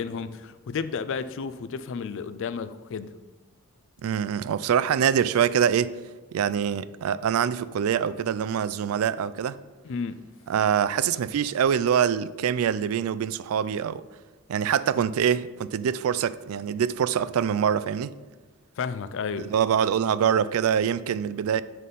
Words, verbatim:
بينهم، وتبدأ بقى تشوف وتفهم اللي قدامك وكده. امم هو بصراحة نادر شوية كده ايه، يعني آه، انا عندي في الكلية او كده اللي هم الزملاء او كده. امم آه، حاسس مفيش قوي اللي هو الكيمياء اللي بيني وبين صحابي، او يعني حتى كنت ايه كنت اديت فرصة، يعني اديت فرصة اكتر من مرة، فاهمني؟ فاهمك، اللي ايوه. هو بقعد اقول هجرب كده يمكن من البداية